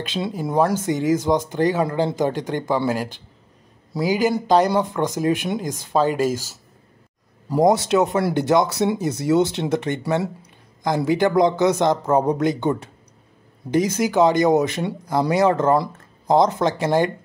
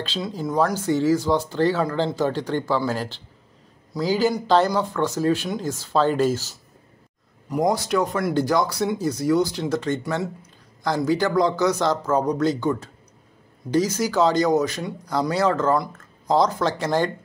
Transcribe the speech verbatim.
in one series was three hundred thirty-three per minute. Median time of resolution is five days. Most often digoxin is used in the treatment and beta blockers are probably good. D C cardioversion, amiodarone or flecainide